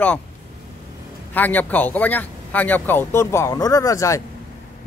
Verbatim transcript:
Hàng nhập khẩu các bác nhá. Hàng nhập khẩu tôn vỏ nó rất là dày.